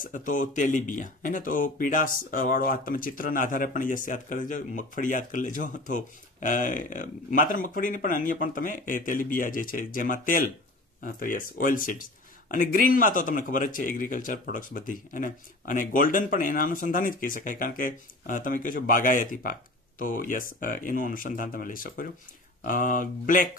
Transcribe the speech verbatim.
तो तेलीबिया है ना। तो पीड़ाश वाळो आ तमे चित्रना आधारे पण यस याद कर लेजो, मगफળી याद कर लेजो। तो मात्र मगफળી नहीं पण अन्य पण तमे तेलीबिया जे छे जेमां तेल, तो यस ऑयल सीड्स। અને ગ્રીનમાં તો તમને ખબર જ છે એગ્રીકલ્ચર પ્રોડક્ટ્સ બધી અને અને ગોલ્ડન પણ એના અનુસંધાન જ કહી શકાય, કારણ કે તમે કહો છો બાગાયતી પાક, તો યસ એનું અનુસંધાન તમે લઈ શકો છો। બ્લેક